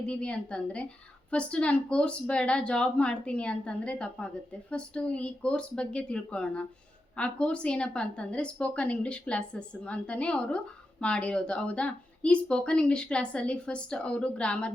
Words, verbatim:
ಇದ್ದೀವಿ ಅಂತಂದರೆ ಫಸ್ಟು ನಾನು ಕೋರ್ಸ್ ಬೇಡ ಜಾಬ್ ಮಾಡ್ತೀನಿ ಅಂತಂದರೆ ತಪ್ಪಾಗುತ್ತೆ. ಫಸ್ಟು ಈ ಕೋರ್ಸ್ ಬಗ್ಗೆ ತಿಳ್ಕೊಳ್ಳೋಣ. ಆ ಕೋರ್ಸ್ ಏನಪ್ಪ ಅಂತಂದರೆ ಸ್ಪೋಕನ್ ಇಂಗ್ಲೀಷ್ ಕ್ಲಾಸಸ್ ಅಂತಲೇ ಅವರು ಮಾಡಿರೋದು, ಹೌದಾ. ಈ ಸ್ಪೋಕನ್ ಇಂಗ್ಲೀಷ್ ಕ್ಲಾಸಲ್ಲಿ ಫಸ್ಟ್ ಅವರು ಗ್ರಾಮರ್